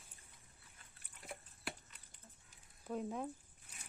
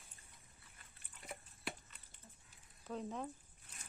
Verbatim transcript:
Koy na.